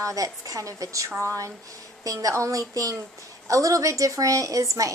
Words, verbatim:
That's kind of a Tron thing. The only thing a little bit different is my